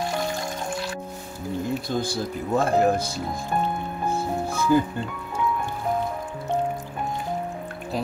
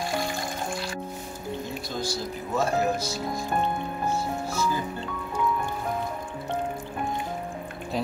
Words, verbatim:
你做事比我还要细心。